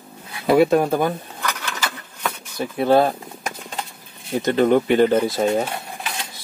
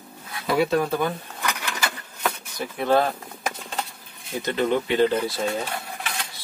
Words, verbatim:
Oke teman-teman, saya kira itu dulu video dari saya.